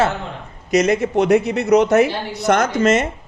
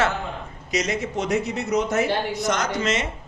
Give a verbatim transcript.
केले के पौधे की भी ग्रोथ आई, साथ में